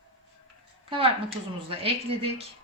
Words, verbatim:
Kabartma tozumuzu da ekledik.